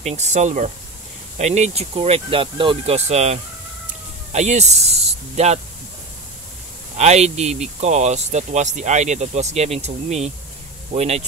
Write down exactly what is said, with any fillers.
pink silver. I need to correct that though, because uh, I used that I D because that was the I D that was given to me when I